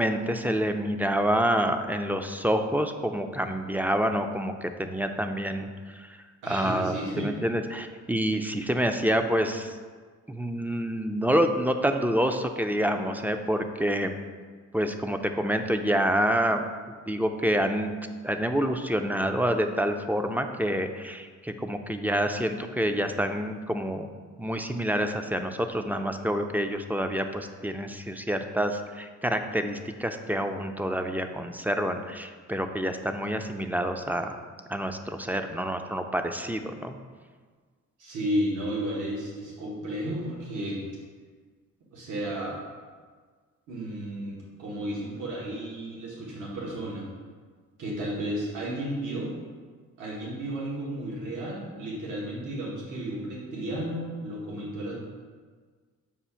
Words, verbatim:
se le miraba en los ojos como cambiaban o como que tenía también, Sí, ah, sí, ¿sí me sí. entiendes? Y sí se me hacía, pues, mm, no lo no tan dudoso que digamos, ¿eh? Porque, pues, como te comento, ya digo que han han evolucionado a de tal forma que que como que ya siento que ya están como muy similares hacia nosotros, nada más que obvio que ellos todavía, pues, tienen ci ciertas características que aún todavía conservan, pero que ya están muy asimilados a a nuestro ser, ¿no? Nuestro no parecido, ¿no? Sí, no, igual es, es complejo porque, o sea, mm, como dicen por ahí, le escuché a una persona que tal vez alguien vio, alguien vio algo muy real, literalmente digamos que vio un reptiliano, lo comentó a la